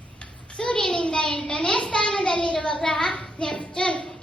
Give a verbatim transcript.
ಸೂರ್ಯನಿಂದ ಎಂಟನೇ ಸ್ಥಾನದಲ್ಲಿರುವ ಗ್ರಹ ನೆಪ್ಚೂನ್.